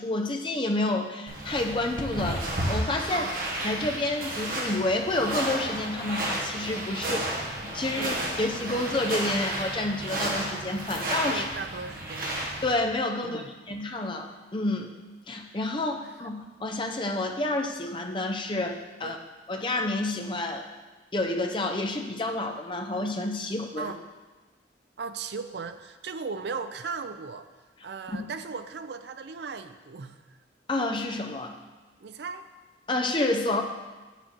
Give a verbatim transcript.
我最近也没有太关注了，我发现来这边就是以为会有更多时间看漫画，其实不是。其实学习工作这边和占据了大多时间，反倒是对没有更多时间看了。嗯，然后我想起来，我第二喜欢的是呃，我第二名喜欢有一个叫也是比较老的漫画，我喜欢《棋魂》。哦哦，棋魂这个我没有看过，呃，但是我看过他的另外一部。啊，是什么？你猜？呃，是索